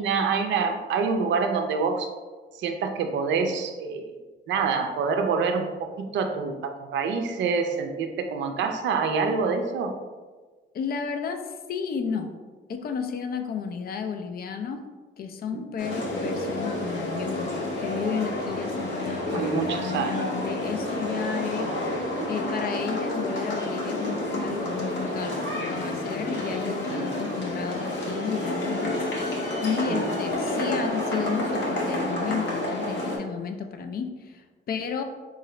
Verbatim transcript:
Hay, una, hay un lugar en donde vos sientas que podés, eh, nada, poder volver un poquito a, tu, a tus raíces, sentirte como en casa. ¿Hay algo de eso? La verdad sí y no. He conocido una comunidad de bolivianos que son pero personas mayores que viven aquí hace Hay tiempo. muchos años. Realmente eso ya es, eh, para ellas volver a Bolivia es, un- es algo muy local que van a hacer y ya ellos están acostumbrados aquí y realmente y este, sí han sido un soporte muy importante en este momento para mí, pero